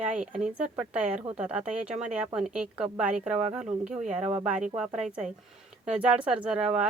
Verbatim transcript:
आहे आणि झटपट तयार होतात। आता याच्यामध्ये आपण एक कप बारीक रवा घालून घेऊया। रवा बारीक वापरायचा आहे। जाडसर जर रवा